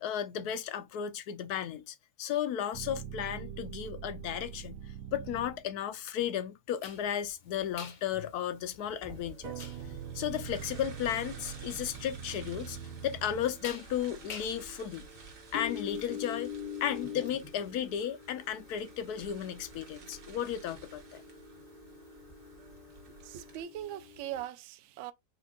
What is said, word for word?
uh, the best approach with the balance. So, loss of plan to give a direction, but not enough freedom to embrace the laughter or the small adventures. So, the flexible plans is a strict schedules that allows them to live fully and little joy, and they make every day an unpredictable human experience. What do you thought about that? Speaking of chaos, uh,